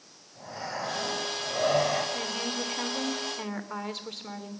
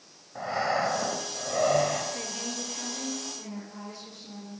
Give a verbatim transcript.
Their hands were trembling and her eyes were smarting.